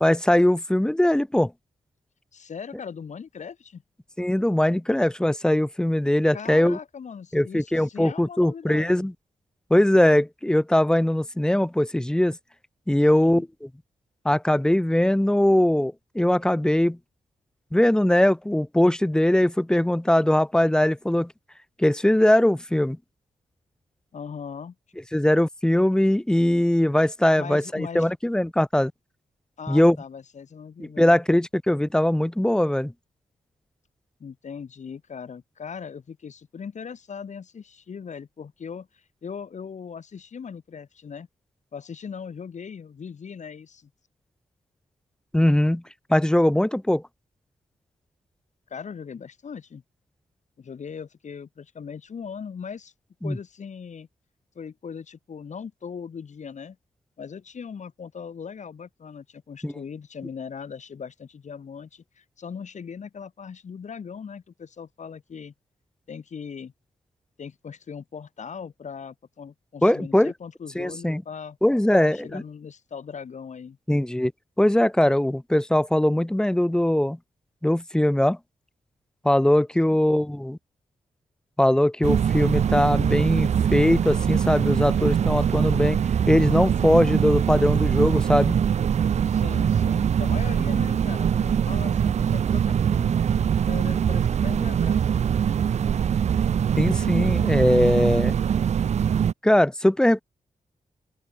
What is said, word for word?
vai sair o filme dele, pô. Sério, cara, do Minecraft? Sim, do Minecraft vai sair o filme dele. Até eu, Caraca, mano, eu isso fiquei um sim é pouco uma novidade. surpreso. Pois é, eu tava indo no cinema, pô, esses dias, e Sim. eu acabei vendo, eu acabei vendo, né, o post dele, aí fui perguntar do rapaz lá, ele falou que, que eles fizeram o filme. Aham. Eles fizeram o filme e vai estar, vai Mas, sair mas. semana que vem no cartaz. E Ah, eu, tá, vai sair semana que e pela vem. crítica que eu vi, tava muito boa, velho. Entendi, cara. Cara, eu fiquei super interessado em assistir, velho, porque eu, eu, eu assisti Minecraft, né? Eu assisti não, eu joguei, eu vivi, né, isso. Uhum. Mas tu jogou muito ou pouco? Cara, eu joguei bastante. Eu joguei, eu fiquei praticamente um ano, mas coisa assim, foi coisa tipo, não todo dia, né? Mas eu tinha uma conta legal, bacana, tinha Sim. construído, tinha minerado, achei bastante diamante, só não cheguei naquela parte do dragão, né? Que o pessoal fala que tem que, tem que construir um portal para Pois, construir não sei pois, quantos sim, olhos sim. para Pois é, chegar no- nesse tal dragão aí. entendi. Pois é, cara, o pessoal falou muito bem do, do, do filme, ó. Falou que o, falou que o filme tá bem feito, assim, sabe? Os atores estão atuando bem. Eles não fogem do padrão do jogo, sabe? Sim, sim. Da maioria, né, cara? Fala assim, só troca às vezes parece até realismo. Sim, sim. É... Cara, super.